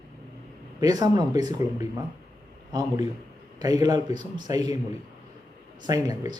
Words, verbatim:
பேசாமல் நாம் பேசிக்கொள்ள முடியுமா? ஆ, முடியும். கைகளால் பேசும் சைகை மொழி, சைன் லாங்குவேஜ்.